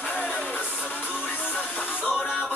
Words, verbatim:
(no speech)